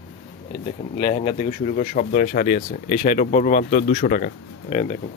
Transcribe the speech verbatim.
এই দেখেন লেহেঙ্গা থেকে শুরু করে সব ধরনের শাড়ি আছে। এই শাড়িটার পড়বে মাত্র দুশো টাকা। এই দেখুন